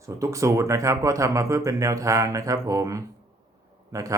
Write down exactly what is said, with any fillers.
ส่วนทุกสูตรนะครับก็ทำมาเพื่อเป็นแนวทางนะครับผมนะครับ